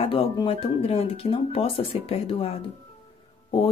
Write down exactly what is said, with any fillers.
algum é tão grande que não possa ser perdoado.